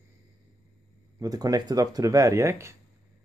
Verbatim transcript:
with it connected up to the V A R I A C.